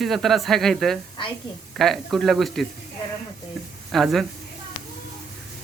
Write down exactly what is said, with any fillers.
तिचा त्रास आहे का इथं? काय कुठल्या गोष्टीच? अजून